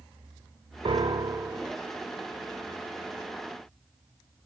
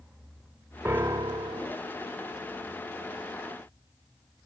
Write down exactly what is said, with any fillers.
(no speech)